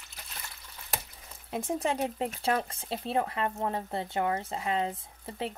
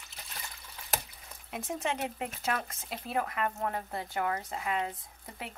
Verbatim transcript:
And since I did big chunks, if you don't have one of the jars that has the big